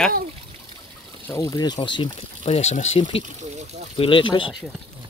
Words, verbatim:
Yeah? Is that all there is? Well, same, but there's some same peak. We late, Chris?